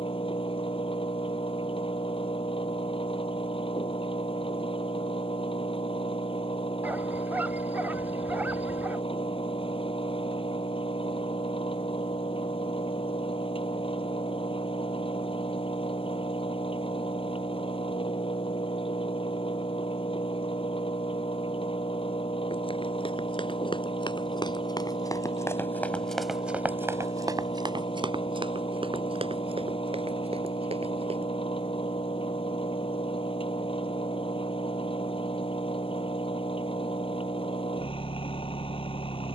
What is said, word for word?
(no speech)